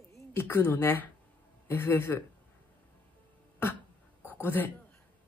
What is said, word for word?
行くのね、エフエフ。あ、ここで